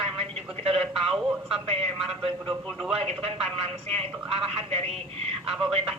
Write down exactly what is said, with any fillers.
timeline juga kita udah tahu sampai Maret dua ribu dua puluh dua gitu kan, timeline-nya itu arahan dari uh, pemerintah